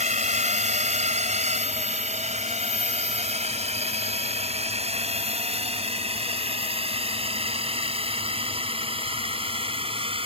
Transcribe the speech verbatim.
(no speech)